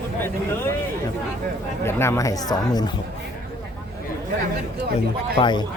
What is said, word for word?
เวียดนามมาให้สองหมื่นหกเป็นไฟ